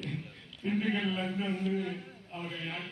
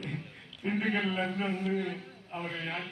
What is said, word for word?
திண்டுக்கல்ல இருந்து வந்து அவரை